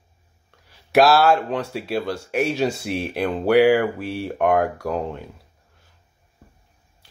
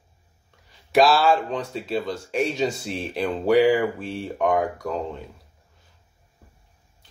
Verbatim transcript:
God wants to give us agency in where we are going.